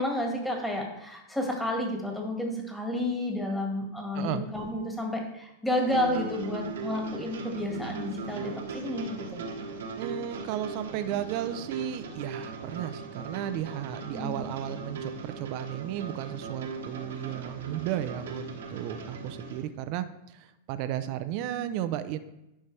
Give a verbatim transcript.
Pernah nggak sih Kak, kayak sesekali gitu atau mungkin sekali dalam, eee, hidup Heeh. kamu itu sampai gagal gitu buat ngelakuin kebiasaan digital detox ini gitu? Mmm, kalau sampai gagal sih, ya pernah sih karena di ha di Mmm. awal-awal menco percobaan ini bukan sesuatu yang mudah ya untuk aku sendiri karena pada dasarnya nyobain